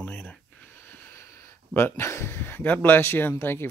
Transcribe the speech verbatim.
either. But God bless you, and thank you.